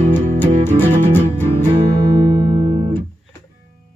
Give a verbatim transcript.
(no speech)